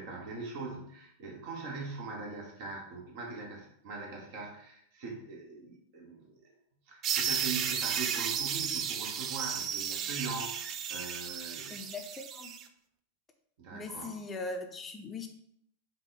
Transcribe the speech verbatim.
faire bien les choses. Euh, Quand j'arrive sur Madagascar, donc Madagas- Madagascar, c'est euh, euh, c'est un pays préparé pour le tourisme, pour recevoir, un pays accueillant. Euh, Exactement. Mais D'accord. si euh, tu, oui,